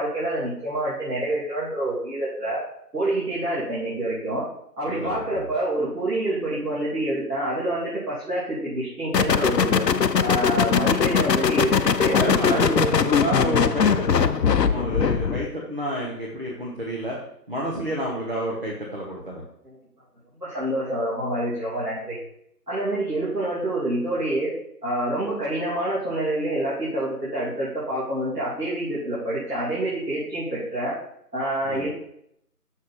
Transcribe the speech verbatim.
வாழ்க்கையில அதை நிச்சயமா வந்துட்டு நிறைவேற்றணுன்ற ஒரு விதத்துல ஓடிக்கிட்டே தான் இருக்கேன் இன்னைக்கு வரைக்கும். அப்படி பாக்குறப்ப ஒரு பொறியியல் படிப்பு வந்துட்டு எடுத்தேன். அதுல வந்துட்டு ஃபர்ஸ்ட் கிளாஸ் வித் டிஸ்டிங்ஷன் மதிப்பெண் வந்துட்டு கைத்தட்டினா எனக்கு எப்படி இருக்கும்னு தெரியல. மனசுலயே நான் உங்களுக்காக ஒரு கைத்தட்டலை கொடுத்தேன். ரொம்ப சந்தோஷம், ரொம்ப மகிழ்ச்சி, ரொம்ப நன்றி. அந்த மாதிரி எழுப்பணும்ட்டு ஒரு இதோடையே ரொம்ப கடினமான சூழ்நிலையிலையும் எல்லாத்தையும் தவிர்த்துட்டு அடுத்தடுத்த பார்க்கணும்ட்டு அதே விதத்துல படிச்சேன். அதே மாதிரி தேர்ச்சியும் பெற்றேன்.